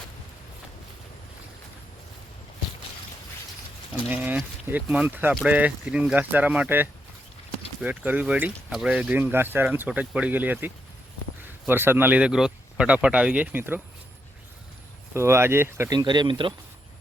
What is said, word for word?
અને એક મંથ આપણે ગ્રીન ઘાસચારા માટે વેટ કરવી પડી. આપણે ગ્રીન ઘાસચારાની શોર્ટેજ પડી ગયેલી હતી વરસાદના લીધે. ગ્રોથ ફટાફટ આવી ગઈ મિત્રો. તો આજે કટિંગ કરીએ મિત્રો.